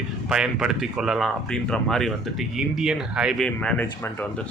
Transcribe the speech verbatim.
பயன்படுத்தி கொள்ளலாம் அப்படின்ற மாதிரி வந்துட்டு இந்தியன் ஹைவே மேனேஜ்மெண்ட் வந்து